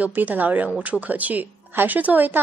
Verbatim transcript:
又逼得老人无处可去，还是作为大